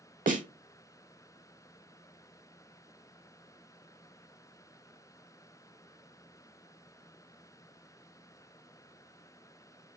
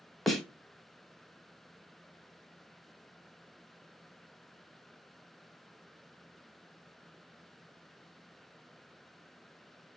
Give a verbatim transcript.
(no speech)